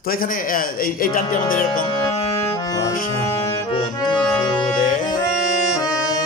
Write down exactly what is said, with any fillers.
তো এখানে এই টানটি আমাদের এরকম